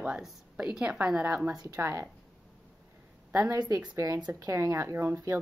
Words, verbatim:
was, but you can't find that out unless you try it. Then there's the experience of carrying out your own field